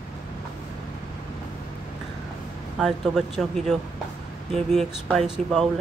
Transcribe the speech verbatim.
आज तो बच्चों की जो ये भी एक स्पाइसी बाउल है।